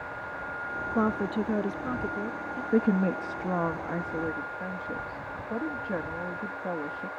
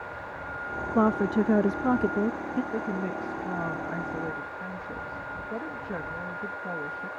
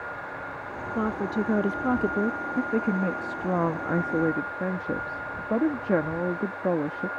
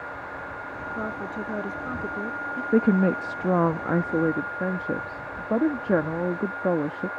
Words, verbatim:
Crawford took out his pocketbook. They can make strong, isolated friendships, but in general, good fellowship